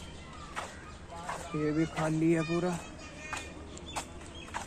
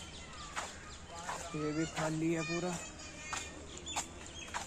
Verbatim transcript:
ये भी खाली है पूरा।